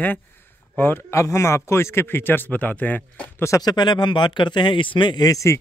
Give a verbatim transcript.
है। और अब हम आपको इसके फीचर्स बताते हैं। तो सबसे पहले अब हम बात करते हैं इसमें एसी